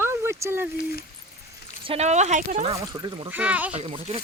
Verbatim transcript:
ও বাচ্চা লাগে সোনা বাবা হাই করো না আমার ছোট ছোট মোটর মোটর